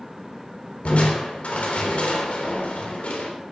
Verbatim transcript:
(no speech)